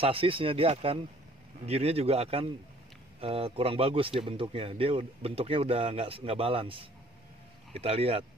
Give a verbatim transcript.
sasisnya dia akan, gearnya juga akan uh, kurang bagus dia bentuknya. Dia bentuknya udah nggak nggak balance. Kita lihat.